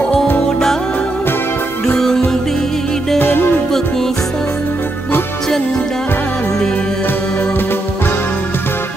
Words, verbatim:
Ô đau đường đi đến vực sâu, bước chân đã liều.